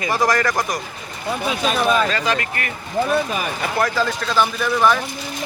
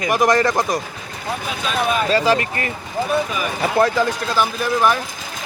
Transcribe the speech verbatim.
কত ভাই এটা কত? বেচা বিক্রি পঁয়তাল্লিশ টাকা দাম দিলে হবে ভাই।